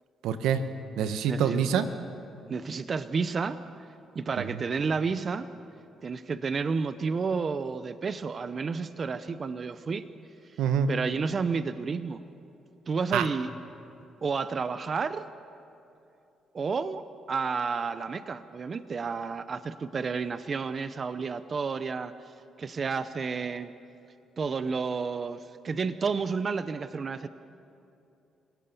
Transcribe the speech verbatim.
¿Por qué? ¿Necesito Necesi- visa? necesitas visa y para que te den la visa tienes que tener un motivo de peso. Al menos esto era así cuando yo fui, Ujú. pero allí no se admite turismo. Tú vas allí o a trabajar o a la Meca, obviamente, a, a hacer tu peregrinación esa obligatoria que se hace todos los... que tiene, todo musulmán la tiene que hacer una vez